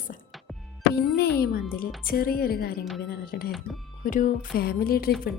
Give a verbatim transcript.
പിന്നെ ഈ മന്തിൽ ചെറിയൊരു കാര്യം കൂടി നടന്നിട്ടുണ്ടായിരുന്നു. ഒരു ഫാമിലി ട്രിപ്പ് ഉണ്ട്.